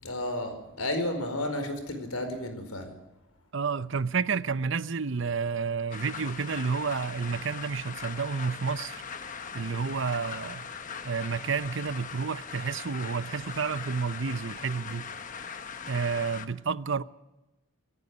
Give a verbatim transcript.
اه ايوه، ما هو انا شفت البتاع دي منه فعلا. اه كان فاكر، كان منزل آه، فيديو كده اللي هو المكان ده مش هتصدقه انه في مصر. اللي هو آه، مكان كده بتروح تحسه، هو تحسه فعلا في المالديفز والحتت دي. آه، بتأجر